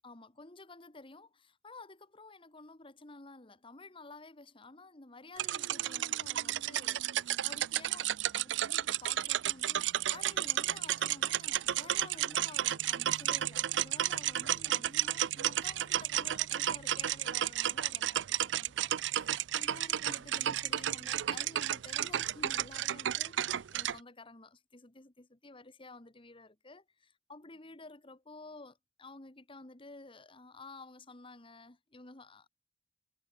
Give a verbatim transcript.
ஆமா. கொஞ்சம் கொஞ்சம் தெரியும். ஆனா அதுக்கப்புறம் எனக்கு ஒண்ணும் பிரச்சனலாம் இல்ல. தமிழ் நல்லாவே பேசுவேன். ஆனா இந்த மரியாதை விஷயத்துல மட்டும் அவர் வந்து அவருக்கு ஏனோ அவருக்கு வந்து இப்ப பார்க்குறப்போ வந்து ஆனா இதுல என்ன ஆச்சரியம்னா, கேரளால இருந்தப்ப அவருக்கு கண்டுக்கவே இல்ல. ஒருவேள அவர் வந்து இங்க அதிகமா மத்தவங்க கிட்ட தமிழ்ல பெருசா ஒரு கேட்டல் இல்லாததுனால அவர் அந்த மாரி சொன்னாரு. இந்த மாரி எனக்கு தினசரி சொந்த அதாவது என்ன தெரிஞ்ச எல்லாருமே வந்து எங்க சொந்தக்காரங்க தான். சுத்தி, சுத்தி, சுத்தி, சுத்தி வரிசையா வந்துட்டு வீடு இருக்கு. அப்படி வீடு இருக்கிறப்போ, அவங்க கிட்ட வந்துட்டு அ அவங்க சொன்னாங்க. இவங்க சொ